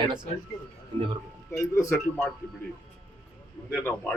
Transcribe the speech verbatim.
settle ಮಾಡ್ತೀವಿ ಬಿಡಿ, ಮುಂದೆ ನಾವು